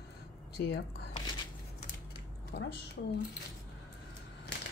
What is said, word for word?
Так, хорошо.